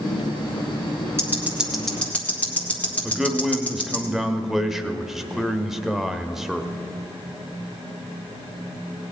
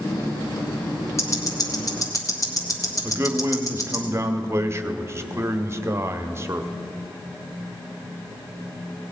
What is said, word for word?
A good wind has come down the glacier, which is clearing the sky in a circle.